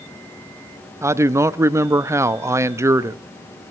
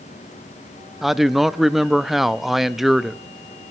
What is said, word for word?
I do not remember how I endured it.